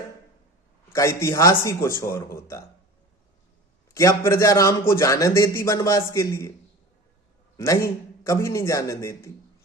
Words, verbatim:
का इतिहास ही कुछ और होता। क्या प्रजा राम को जाने देती वनवास के लिए? नहीं, कभी नहीं जाने देती।